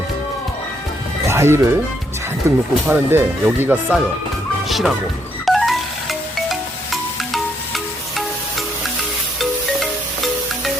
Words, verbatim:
과일을 잔뜩 넣고 파는데 여기가 싸요. 실하고.